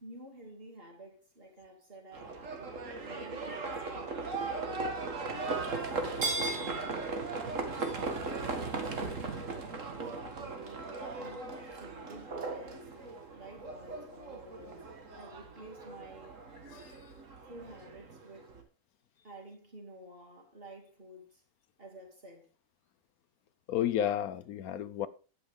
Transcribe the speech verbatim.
New healthy habits, like I have said, I have learned many things uh, is to right balance on. I have replaced my food habits with adding quinoa, light foods, as I've said. Oh yeah, you had one.